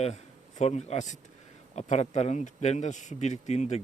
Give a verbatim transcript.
Formik asit aparatlarının diplerinde su biriktiğini de